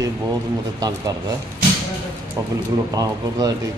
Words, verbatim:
ਇਹ ਬਹੁਤ ਮਤਲਬ ਤੰਗ ਕਰਦਾ ਪਬਲਿਕ ਨੂੰ ਟਰਾਂਸਪੋਰਟ ਦਾ